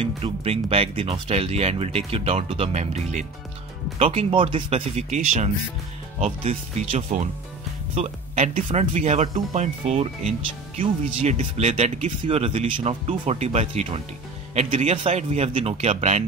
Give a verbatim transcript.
to bring back the nostalgia and will take you down to the memory lane. Talking about the specifications of this feature phone, so at the front we have a two point four inch Q V G A display that gives you a resolution of two forty by three twenty. At the rear side we have the Nokia brand